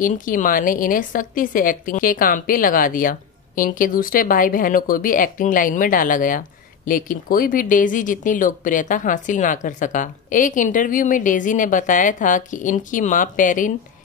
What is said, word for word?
इनकी माँ ने इन्हें सख्ती से एक्टिंग के काम पे लगा दिया। इनके दूसरे भाई बहनों को भी एक्टिंग लाइन में डाला गया, लेकिन कोई भी डेजी जितनी लोकप्रियता हासिल ना कर सका। एक इंटरव्यू में डेजी ने बताया था कि इनकी माँ पेरिन